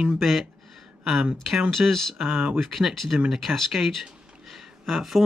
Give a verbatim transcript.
bit um, counters. Uh, we've connected them in a cascade uh, form.